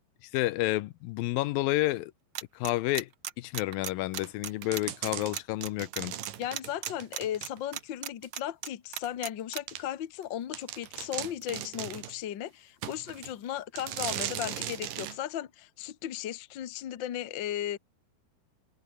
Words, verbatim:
İşte e, bundan dolayı kahve içmiyorum yani ben de. Senin gibi böyle bir kahve alışkanlığım yok benim. Yani zaten e, sabahın köründe gidip latte içsen, yani yumuşak bir kahve içsen onun da çok bir etkisi olmayacağı için o uyku şeyine. Boşuna vücuduna kahve almaya da bence gerek yok. Zaten sütlü bir şey. Sütün içinde de hani e,